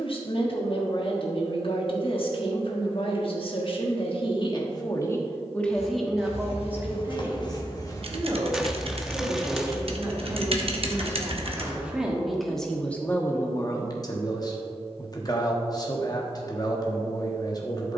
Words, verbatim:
first mental memorandum in regard to this came from the writer's assertion that he, at forty, would have eaten up all his companions. No, Copperfield did not come to meet that kind friend because he was low in the world, said Willis, with the guile so apt to develop in a boy who has older